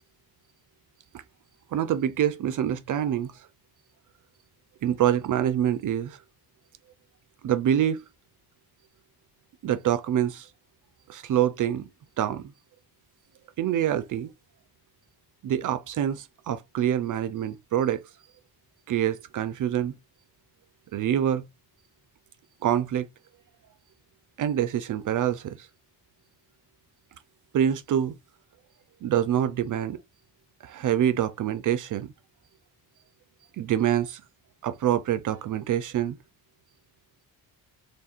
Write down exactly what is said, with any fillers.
One of the biggest misunderstandings in project management is the belief that documents slow things down. In reality, the absence of clear management products creates confusion, rework, conflict, and decision paralysis. Prince two does not demand heavy documentation, it demands appropriate documentation